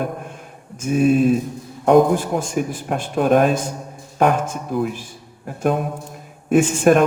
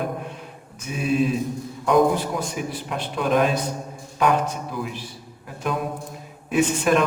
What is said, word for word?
de alguns conselhos pastorais, parte dois. Então, esse será